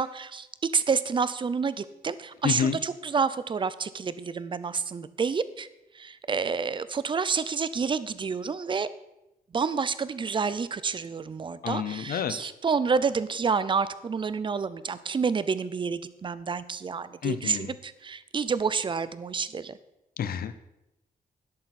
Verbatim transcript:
X destinasyonuna gittim. A, Hı hı. şurada çok güzel fotoğraf çekilebilirim ben aslında deyip, eee, fotoğraf çekecek yere gidiyorum ve bambaşka bir güzelliği kaçırıyorum orada. Anladım. Evet. Sonra dedim ki yani artık bunun önünü alamayacağım. Kime ne benim bir yere gitmemden ki yani Hı diye hı. düşünüp iyice boş verdim o işleri.